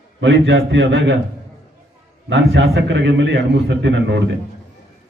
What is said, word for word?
ಮಳೆ ಜಾಸ್ತಿ ಆದಾಗ ನಾನು ಶಾಸಕರಿಗೆ ಮೇಲೆ ಎರಡು ಮೂರು ಸರ್ತಿ ನಾನು ನೋಡಿದೆ.